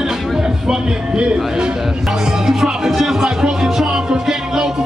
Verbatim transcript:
Fucking kid. You drop it just like broken charm from getting low.